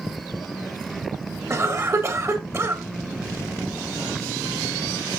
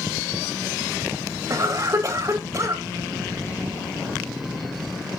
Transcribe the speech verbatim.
(no speech)